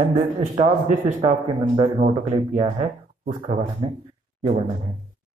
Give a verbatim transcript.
And staff जिस staff के अंदर इन्वर्टर क्लिप किया है उसके बारे में ये वर्णन है।